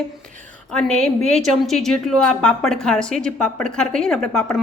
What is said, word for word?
અને બે ચમચી જેટલો આ પાપડ ખાર છે, જે પાપડ ખાર કહીએ ને આપણે પાપડ